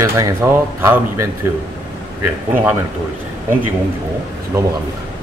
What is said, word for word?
세상에서 다음 이벤트, 예, 그런 화면을 또 이제 옮기고 옮기고 넘어갑니다.